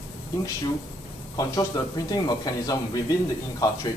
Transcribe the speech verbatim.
ink chute controls the printing mechanism within the ink cartridge.